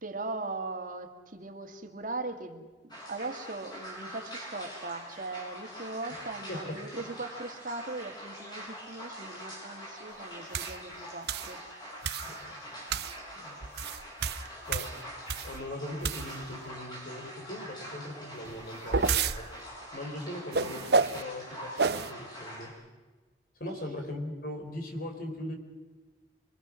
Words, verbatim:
Però ti devo assicurare che adesso mi faccio scorta, cioè l'ultima volta mi ho preso quattro scatole, ho preso una settimana, sono rimasta ansiosa, mi sono preso il disastro. Non ho capito se mi sono preso il disastro, perché secondo me non l'avevo mangiato. Non lo so perché non ho fatto, se no sembra che mi dieci volte in più le